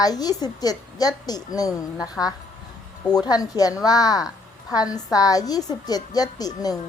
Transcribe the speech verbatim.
ยี่สิบเจ็ดยติหนึ่งนะคะปู่ท่านเขียนว่าพรรษายี่สิบเจ็ดยติหนึ่ง